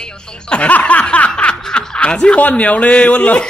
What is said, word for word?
有松松。哪去换鸟嘞？我老。